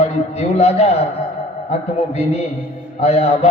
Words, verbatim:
देव लागा आणि तुम बेनी आया